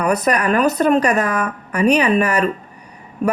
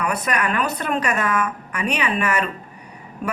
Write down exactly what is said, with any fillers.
అవసరం అనవసరం కదా అని అన్నారు.